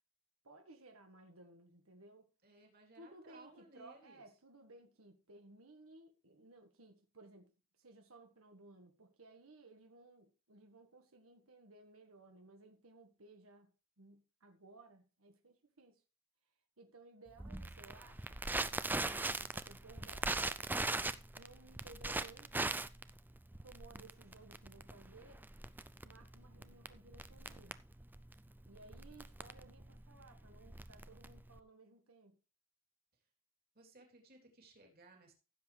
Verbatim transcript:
pode gerar mais danos, entendeu? É, vai gerar Tudo bem que trauma tro- é, neles. tudo bem que termine, não, que, que, por exemplo, seja só no final do ano, porque aí eles vão, eles vão conseguir entender melhor, né? Mas interromper já hum, agora, aí fica difícil. Então, o ideal é, sei lá, não me tomou a decisão do que vou fazer, marca uma reunião com a diretoria. E aí escolhe alguém para falar, para não ficar todo mundo falando ao mesmo tempo. Você acredita que chegar nessa